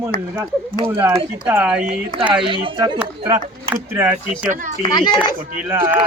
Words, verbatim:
मुलगा मुलाची ताई ताईचा कुत्रा कुत्र्याची शेपटी शेकोटीला